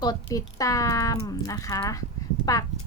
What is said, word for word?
กดติดตามนะคะปัก